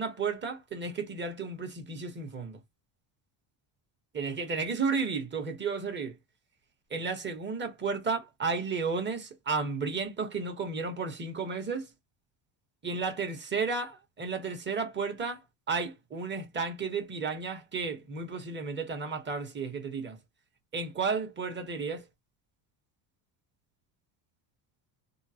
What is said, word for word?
una puerta, tenés que tirarte a un precipicio sin fondo. Tenés que, tenés que sobrevivir, tu objetivo es sobrevivir. En la segunda puerta hay leones hambrientos que no comieron por cinco meses. Y en la tercera, en la tercera puerta hay un estanque de pirañas que muy posiblemente te van a matar si es que te tiras. ¿En cuál puerta te irías?